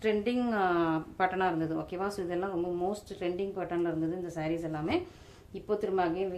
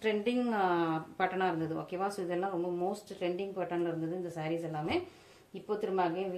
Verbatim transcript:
Trending பேட்டர்னாக இருந்தது. ஓகேவா? So இதெல்லாம் ரொம்ப மோஸ்ட் ட்ரெண்டிங் பேட்டர்னில் இருந்தது இந்த சாரீஸ் எல்லாமே. இப்போ திரும்ப அகைன்